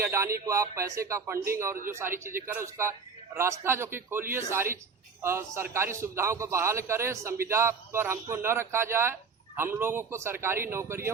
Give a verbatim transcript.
अडानी को आप पैसे का फंडिंग और जो सारी चीज़ें करें उसका रास्ता जो कि खोलिए, सारी आ, सरकारी सुविधाओं को बहाल करें, संविदा पर हमको न रखा जाए, हम लोगों को सरकारी नौकरियों